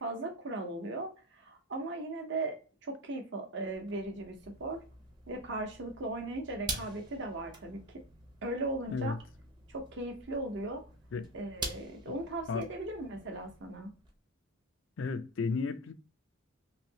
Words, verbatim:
fazla kural oluyor. Ama yine de çok keyif verici bir spor. Ve karşılıklı oynayınca rekabeti de var tabii ki. Öyle olunca Evet. çok keyifli oluyor. Ve Ee, onu tavsiye a- edebilirim mesela sana. evet deneyebilir.